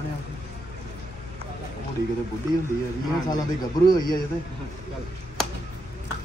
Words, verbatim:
घोड़ी किते बुढ़ी हुंदी है, बीस साल के गभरू होई है जे।